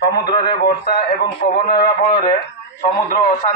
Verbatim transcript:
ସମୁଦ୍ରରେ ବର୍ଷା ଏବଂ ପବନ ହେବା ଫଳରେ ସମୁଦ୍ର ଅଶାନ୍ତ